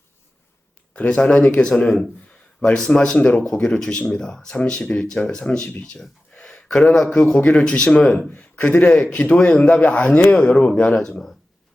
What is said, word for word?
그래서 하나님께서는 말씀하신 대로 고기를 주십니다. 삼십일 절, 삼십이 절. 그러나 그 고기를 주심은 그들의 기도의 응답이 아니에요. 여러분 미안하지만.